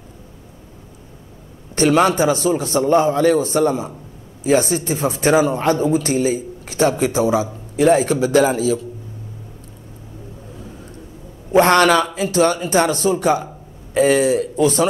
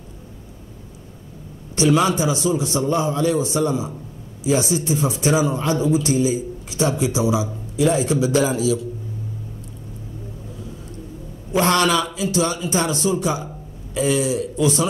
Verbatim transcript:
tilmaanta rasuulka sallallahu alayhi wasallam yaa si tifaftiran oo cad ugu tiilay kitaabkii tawraad ilaa ay ka bedelaan iyagu waxaana inta inta rasuulka ee uu